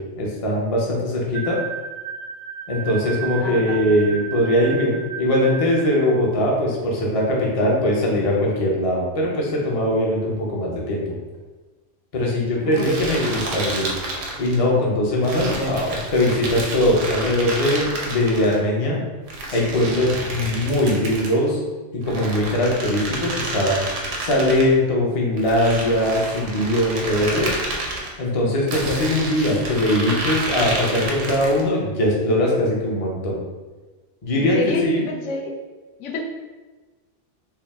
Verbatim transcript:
están bastante cerquita, entonces como Ah, que podría irme. Igualmente desde Bogotá, pues por ser la capital, puedes salir a cualquier lado, pero pues te toma obviamente un poco más de tiempo. Pero sí, yo creería que me gustaría ir. Y no, con dos semanas, no, te visitas todo. Alrededor de, de Armenia hay pueblos muy lindos y como muy característicos. Está Salento, Finlandia, Quindío, todo eso. Entonces, pues no en un día que le dediques a pasar por cada uno, ya exploras casi que un montón. Yo diría que sí, yo sí. pensé, yo